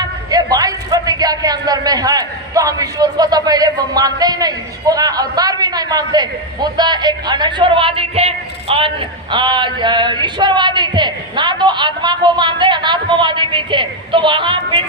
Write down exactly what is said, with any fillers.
ये बाईस प्रतिज्ञा के अंदर में है, तो हम ईश्वर को तो पहले मानते ही नहीं, इसको अवतार भी नहीं मानते। बुद्ध एक अनश्वरवादी थे और ईश्वरवादी थे, ना तो आत्मा को मानते, अनात्मवादी भी थे। तो वहाँ